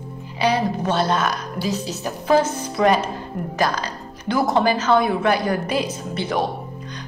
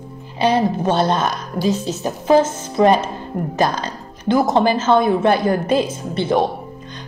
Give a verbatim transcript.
And voila, this is the first spread done. Do comment how you write your dates below.